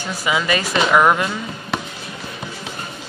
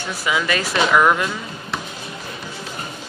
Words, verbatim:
Sundays at Urban.